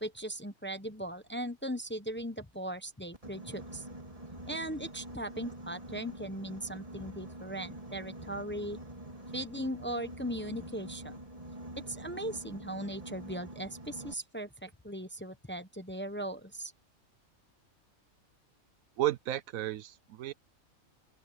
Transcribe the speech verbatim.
which is incredible, and considering the pores they produce. And each tapping pattern can mean something different: territory, feeding, or communication. It's amazing how nature built species perfectly suited to their roles. Woodpeckers really